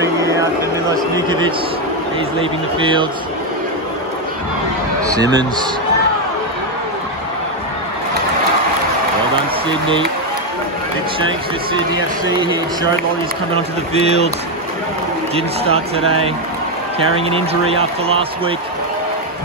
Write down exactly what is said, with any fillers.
Milos Vukovic, he's leaving the field. Simmons. Well done, Sydney. Big change for Sydney F C here. Joe Lolley's coming onto the field. Didn't start today. Carrying an injury after last week.